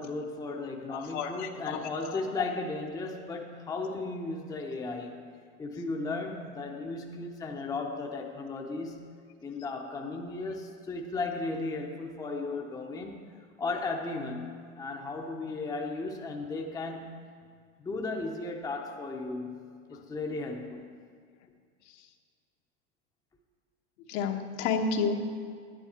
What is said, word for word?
growth for the economic for the growth, and economic also it's like a dangerous. But how do you use the A I? If you learn the new skills and adopt the technologies in the upcoming years, so it's like really helpful for your domain or everyone. And how to be A I use, and they can do the easier tasks for you. It's really helpful. Yeah, thank you.